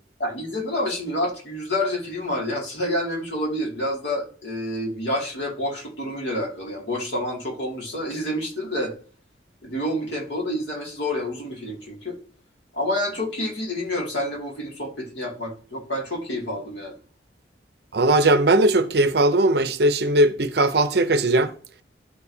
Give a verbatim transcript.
Yani izledim ama şimdi artık yüzlerce film var ya sıra gelmemiş olabilir. Biraz da e, yaş ve boşluk durumuyla alakalı. Yani boş zaman çok olmuşsa izlemiştir de yoğun bir tempolu da izlemesi zor yani uzun bir film çünkü. Ama yani çok keyifliydi. Bilmiyorum seninle bu film sohbetini yapmak. Yok ben çok keyif aldım yani. Allah hocam ben de çok keyif aldım ama işte şimdi bir kahvaltıya kaçacağım.